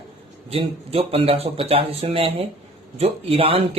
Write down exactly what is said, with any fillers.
जिन जो पंद्रह सौ पचास ईस्वी में है, जो ईरान के